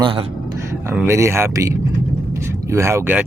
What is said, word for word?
I'm very happy you have gratitude.